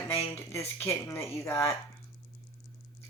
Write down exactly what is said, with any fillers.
named this kitten that you got.